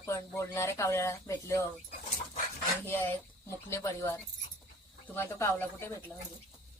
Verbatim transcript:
पण बोलणाऱ्या कावळ्याला भेटले आहोत आणि हे आहेत मुकणे परिवार. तुम्हाला तो कावला कुठे भेटला म्हणजे?